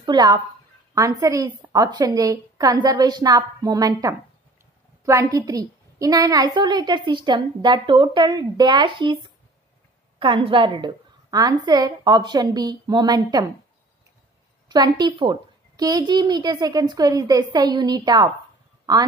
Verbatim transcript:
useful of? Answer is option A, conservation of momentum. twenty-three. In an isolated system, the total dash is conserved. Answer option B, momentum. twenty-four. Kg meter second square is the S I unit of?